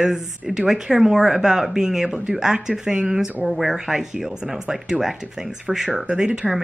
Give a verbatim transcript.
is, do I care more about being able to do active things or wear high heels? And I was like, do active things for sure. So they determined